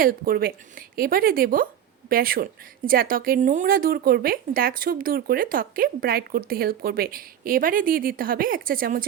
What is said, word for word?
Help করবে। এবারে দেব বেসন, যা ত্বকের নোংরা দূর করবে, দাগ ছোপ দূর করে ত্বককে ব্রাইট করতে হেল্প করবে। এবারে দিয়ে দিতে হবে এক চা চামচ